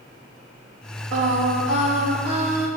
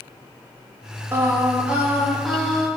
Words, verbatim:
(no speech)